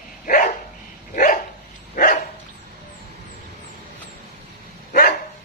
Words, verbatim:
(no speech)